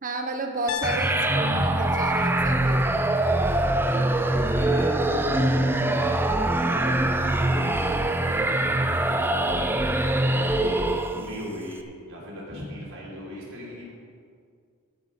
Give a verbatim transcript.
हाँ, मतलब बहुत सारे स्कूल में बहुत सारे एग्जाम होते हैं। मूवी हो गई या फिर अगर स्टील फाइलिंग हो गई, इस तरीके की